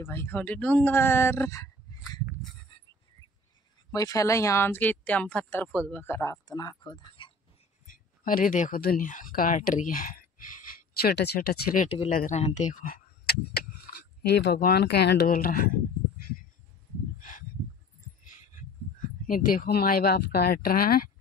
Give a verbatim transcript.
Baikal dengar, भाई फैला यहाँ के इतने हम पत्थर खुद खराब तो ना खुद। अरे देखो दुनिया काट रही है, छोटा छोटा छिलेट भी लग रहे हैं। देखो ये भगवान कहाँ डोल रहा है। ये देखो माई बाप काट रहे हैं।